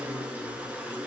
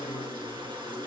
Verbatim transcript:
(no speech)